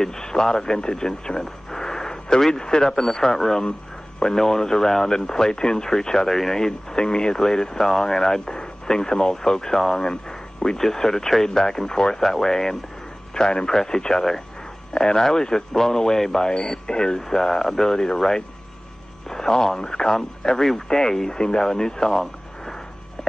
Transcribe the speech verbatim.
A lot of vintage instruments. So we'd sit up in the front room when no one was around and play tunes for each other. You know, he'd sing me his latest song, and I'd sing some old folk song, and we'd just sort of trade back and forth that way and try and impress each other. And I was just blown away by his uh, ability to write songs. Con- every day he seemed to have a new song.